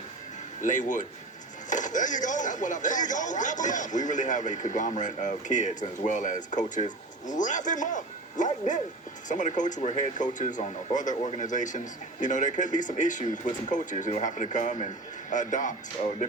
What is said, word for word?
Leywood. There you go. That's what I'm there you go. Right Wrap him up. We really have a conglomerate of kids as well as coaches. Wrap him up like this. Some of the coaches were head coaches on other organizations. You know, there could be some issues with some coaches, you know, having to come and adopt a different